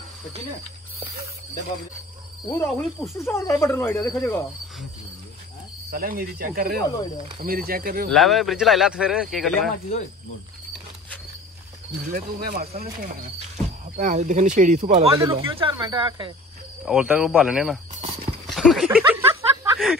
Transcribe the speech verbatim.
वो राहुल पुष्ट button wide देखो जगह साले मेरी चेक कर रहे हो मेरी चेक कर रहे हो ले भाई ब्रिज ला ले फिर के कर रहा ले तू मैं मारता हूं फोन है हां देखने छेड़ी तू पाला ले क्यों चार मिनट आखे और तक बालने ना